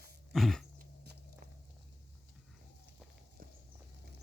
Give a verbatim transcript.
(no speech)